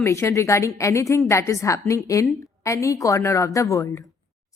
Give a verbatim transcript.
information regarding anything that is happening in any corner of the world.